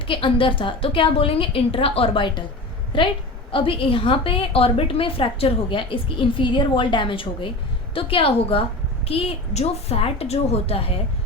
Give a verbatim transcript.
के अंदर था तो क्या बोलेंगे, इंट्रा ऑर्बिटल, राइट। अभी यहाँ पे ऑर्बिट में फ्रैक्चर हो गया, इसकी इंफीरियर वॉल डैमेज हो गई, तो क्या होगा कि जो फैट जो होता है